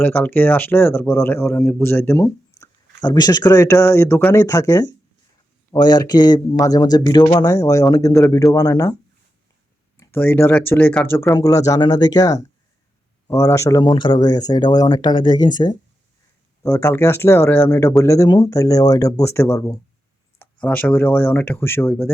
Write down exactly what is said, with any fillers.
কালকে আসলে তারপর ওর আমি বুঝাই দেবো। আর বিশেষ করে এটা এই দোকানেই থাকে, ওই আর কি মাঝে মাঝে ভিডিও বানায়, ওই অনেকদিন ধরে ভিডিও বানায় না, তো এইটার অ্যাকচুয়ালি কার্যক্রমগুলো জানে না দেখা ওর আসলে মন খারাপ হয়ে গেছে। এটা ওই অনেক টাকা দিয়ে কিনছে, তো কালকে আসলে ওরে আমি এটা বলে দেবো, তাইলে ও এটা বুঝতে পারবো, আর আশা করি ওই অনেকটা খুশি হইবে।